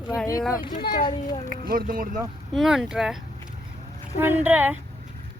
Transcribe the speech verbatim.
വെള്ളം ഇങ്ങോട്ടാ കൊണ്ടുവരാ